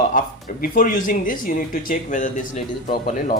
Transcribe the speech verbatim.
After, before using this, you need to check whether this lid is properly locked.